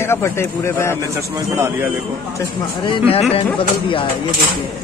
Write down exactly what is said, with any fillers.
का फटे पूरे पैर। हमने चश्मा भी बना लिया देखो। चश्मा, अरे नया ट्रेंड बदल दिया है ये देखिए।